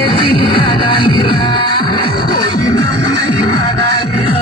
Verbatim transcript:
Tinggal